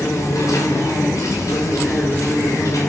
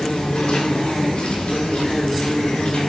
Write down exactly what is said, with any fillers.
(no speech)